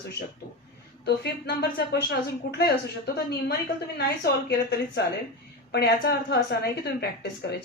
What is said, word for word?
असू शकतो. तो फिफ्थ नंबरचा क्वेश्चन अजून कुठलाही असू शकतो. तो न्यूमरिकल तुम्ही नाही सॉल्व्ह केलं तरी चालेल, पण याचा अर्थ असा नाही की तुम्ही प्रॅक्टिस करायची